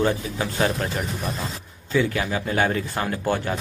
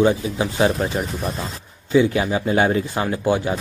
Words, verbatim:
सूरज एकदम सर पर चढ़ चुका था। फिर क्या, मैं अपने लाइब्रेरी के सामने पहुंच जाता